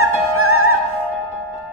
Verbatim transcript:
(no speech)